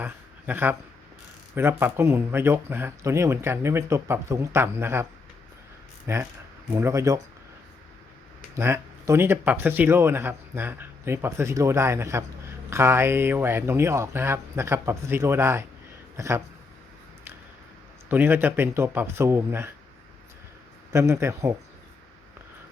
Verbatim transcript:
นะครับเวลาปรับก็หมุนมายกนะฮะตัวนี้เหมือนกันนี่เป็นตัวปรับสูงต่ำนะครับนะฮะหมุนแล้วก็ยกนะฮะตัวนี้จะปรับเซตซีโร่นะครับนะตัวนี้ปรับเซตซีโร่ได้นะครับคลายแหวนตรงนี้ออกนะครับนะครับปรับเซตซีโร่ได้นะครับตัวนี้ก็จะเป็นตัวปรับซูมนะเริ่มตั้งแต่หก